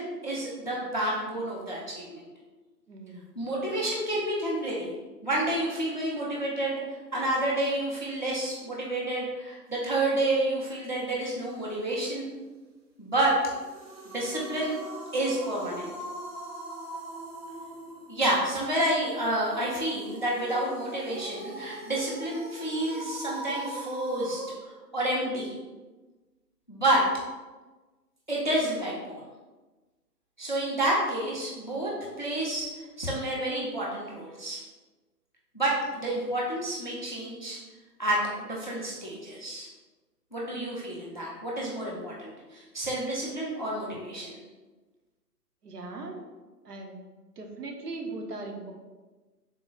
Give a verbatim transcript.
is the backbone of the achievement. Mm-hmm. Motivation can be temporary. One day you feel very motivated, another day you feel less motivated, the third day you feel that there is no motivation. But discipline is permanent. Yeah, somewhere I uh, I feel that without motivation, discipline feels sometimes forced or empty. But it is backbone. So in that case, both plays somewhere very important roles. But the importance may change at different stages. What do you feel in that? What is more important? Self-discipline or motivation? Yeah, and definitely both are important.